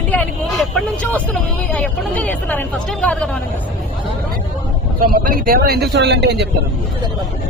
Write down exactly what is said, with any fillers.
ఆయన మూవీ ఎప్పటి నుంచో వస్తున్న మూవీ ఎప్పటి నుంచో చేస్తున్నారు, ఆయన ఫస్ట్ టైం కాదు కదా మనం చూస్తున్నాం. సో మొత్తానికి దేవర ఎందుకు చూడాలంటే ఏం చెప్తారు?